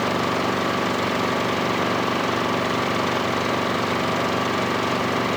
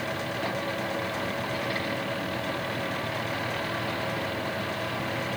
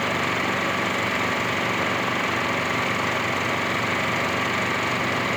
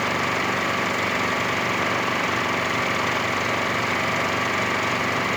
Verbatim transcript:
(no speech)